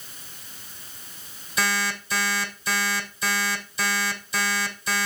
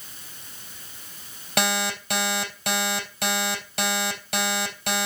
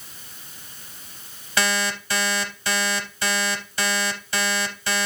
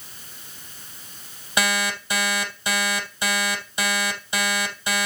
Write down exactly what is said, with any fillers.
(no speech)